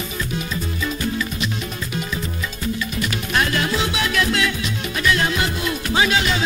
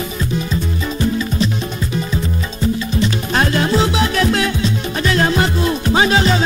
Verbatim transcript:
Adamu bakebe, adela maku, mandala.